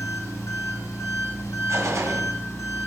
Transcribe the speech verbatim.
(no speech)